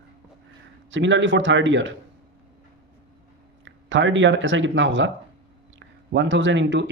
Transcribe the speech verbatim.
similarly for third year, third year ऐसा कितना होगा, वन थाउजेंड इंटू